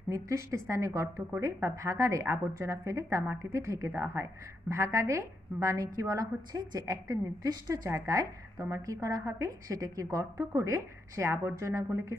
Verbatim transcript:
নির্দিষ্ট স্থানে গর্ত করে বা ভাগাড়ে আবর্জনা ফেলে তা মাটিতে ঢেকে দেওয়া হয়। ভাগাড়ে মানে কি বলা হচ্ছে যে একটা নির্দিষ্ট জায়গায় তোমার কি করা হবে, সেটাকে গর্ত করে সে আবর্জনাগুলিকে